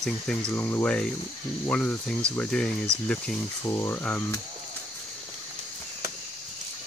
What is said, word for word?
things along the way. One of the things that we're doing is looking for um,